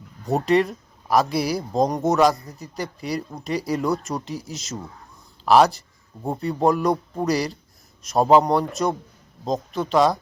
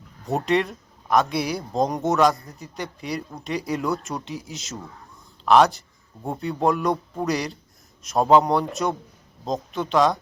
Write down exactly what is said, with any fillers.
ভোটের আগে বঙ্গ রাজনীতিতে ফের উঠে এলো চটি ইস্যু। আজ গোপীবল্লভপুরের সভামঞ্চ বক্তৃতা